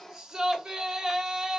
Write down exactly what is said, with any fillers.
Sophie